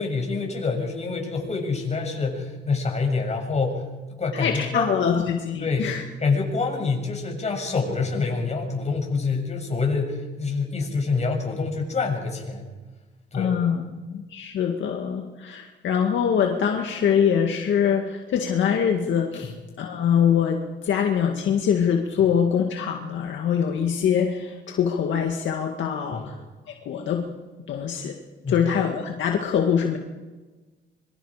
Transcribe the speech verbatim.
也是因为这个，就是因为这个汇率实在是那啥一点，然后怪感太觉差了，最近。对，感觉光你就是这样守着是没用，你要主动出击，就是所谓的就是意思就是你要主动去赚那个钱。对，嗯，是的。然后我当时也是，就前段日子，嗯、我家里面有亲戚是做工厂的，然后有一些出口外销到美国的东西，就是他有个很大的客户是美